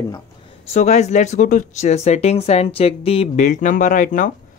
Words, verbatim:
now. So guys, let's go to settings and check the build number right now.